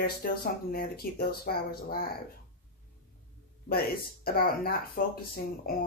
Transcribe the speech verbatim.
there's still something there to keep those flowers alive. But it's about not focusing on